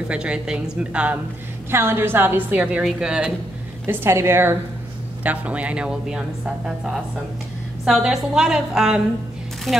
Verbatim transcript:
refrigerated things. Um, calendars obviously are very good. This teddy bear, definitely I know will be on the set. That's awesome. So there's a lot of, um, you know,